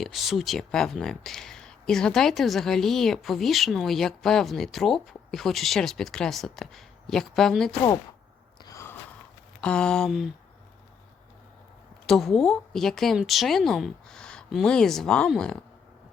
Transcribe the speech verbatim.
суті певної. І згадайте взагалі повішеного як певний троп, і хочу ще раз підкреслити, як певний троп а, того, яким чином ми з вами